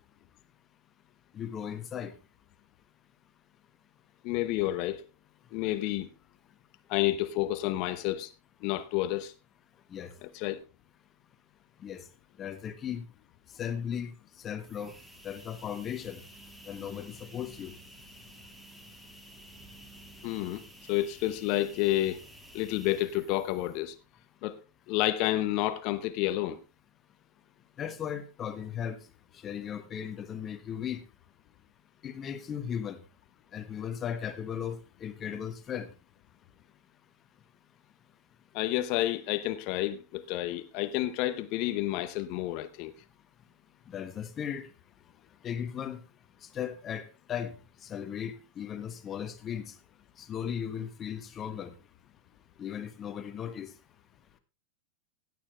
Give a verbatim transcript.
You grow inside. Maybe you're right. Maybe I need to focus on myself, not to others. Yes, That's right. yes, that's the key. Self belief, self love, that's the foundation. When nobody supports you. Hmm. So it feels like a little better to talk about this, but like I'm not completely alone. That's why talking helps. Sharing your pain doesn't make you weak, it makes you human. And humans are capable of incredible strength. I guess I, I can try, but I, I can try to believe in myself more, I think. That is the spirit. Take it one step at a time. Celebrate even the smallest wins. Slowly you will feel stronger, even if nobody notices.